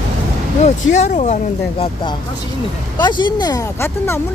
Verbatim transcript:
요 지하로 가는 데 같다. 가시 있네. 가시 있네. 같은 나무네.